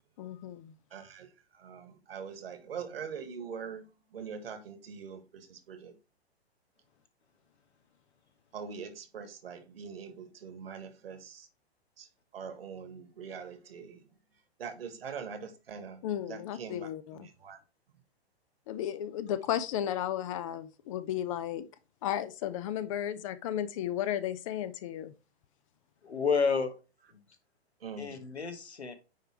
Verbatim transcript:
Mm-hmm. And um, I was like, well, earlier you were, when you were talking to you, Princess Bridget, how we express like being able to manifest our own reality. That just, I don't know, I just kind of, Mm, that I came see where back to you me. What? I mean, the question that I would have would be like, all right, so the hummingbirds are coming to you. What are they saying to you? Well, Mm, in this sense.